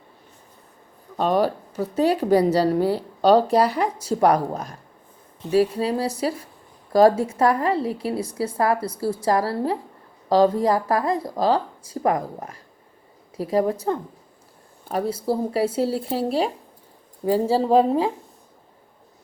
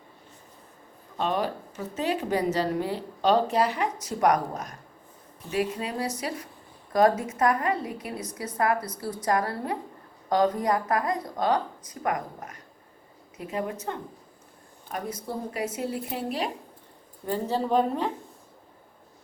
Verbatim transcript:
और प्रत्येक व्यंजन में अ क्या है, छिपा हुआ है। देखने में सिर्फ क दिखता है, लेकिन इसके साथ इसके उच्चारण में अ भी आता है, जो अ छिपा हुआ है। ठीक है बच्चों, अब इसको हम कैसे लिखेंगे व्यंजन वर्ण में।